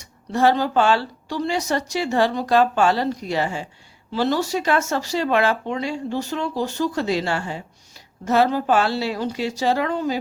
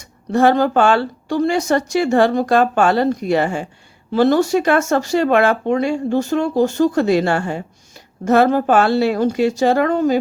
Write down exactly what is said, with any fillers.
धर्मपाल, तुमने सच्चे धर्म का पालन किया है। मनुष्य का सबसे बड़ा पुण्य दूसरों को सुख देना है। धर्मपाल ने उनके चरणों में